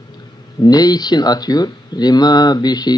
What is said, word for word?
Ne için atıyor? Lima bir şey